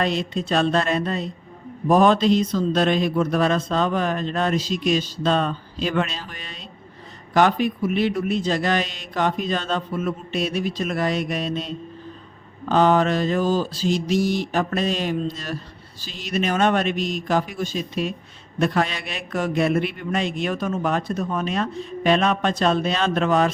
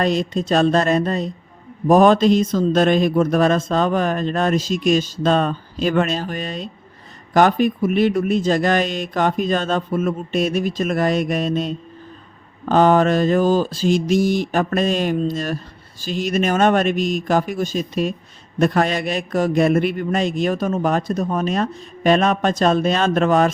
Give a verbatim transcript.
ਇੱਥੇ ਚੱਲਦਾ ਰਹਿੰਦਾ ਏ। ਬਹੁਤ ਹੀ ਸੁੰਦਰ ਇਹ ਗੁਰਦੁਆਰਾ ਸਾਹਿਬ ਆ ਜਿਹੜਾ ਰਿਸ਼ੀਕੇਸ਼ ਦਾ ਇਹ ਬਣਿਆ ਹੋਇਆ ਏ। ਕਾਫੀ ਖੁੱਲੀ ਡੁੱਲੀ ਜਗ੍ਹਾ ਏ, ਕਾਫੀ ਜ਼ਿਆਦਾ ਫੁੱਲ ਬੂਟੇ ਇਹਦੇ ਵਿੱਚ ਲਗਾਏ ਗਏ ਨੇ। ਔਰ ਜੋ ਸ਼ਹੀਦੀ ਆਪਣੇ ਸ਼ਹੀਦ ਨੇ ਉਹਨਾਂ ਬਾਰੇ ਵੀ ਕਾਫੀ ਕੁਛ ਇੱਥੇ ਦਿਖਾਇਆ ਗਿਆ। ਇੱਕ ਗੈਲਰੀ ਵੀ ਬਣਾਈ ਗਈ ਹੈ, ਉਹ ਤੁਹਾਨੂੰ ਬਾਅਦ 'ਚ ਦਿਖਾਉਂਦੇ ਹਾਂ। ਪਹਿਲਾਂ ਆਪਾਂ ਚੱਲਦੇ ਹਾਂ ਦਰਬਾਰ